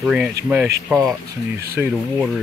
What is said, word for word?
three inch mesh pots, and you see the water